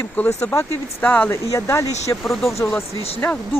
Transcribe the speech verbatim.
Коли собаки відстали, і я далі ще продовжувала свій шлях,